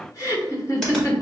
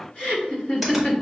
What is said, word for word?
(no speech)